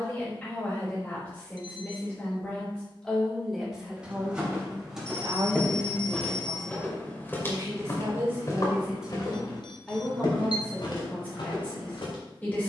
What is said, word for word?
Hardly an hour had elapsed since Missus Van Brandt's own lips had told her that our union was impossible. If she discovers her visit to me, I will not answer for the consequences. He